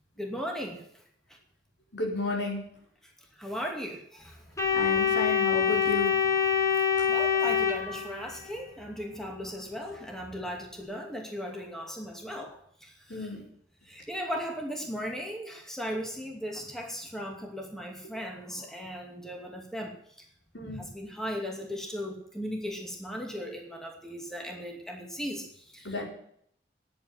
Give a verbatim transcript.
Good morning. Good morning. How are you? I'm fine. How about you? Well, thank you very much for asking. I'm doing fabulous as well, and I'm delighted to learn that you are doing awesome as well. Hmm. You know what happened this morning? So I received this text from a couple of my friends, and uh, one of them Hmm. has been hired as a digital communications manager in one of these uh, eminent M N Cs. That.